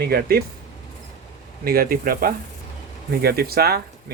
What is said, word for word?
negatif, negatif berapa? Negatif satu,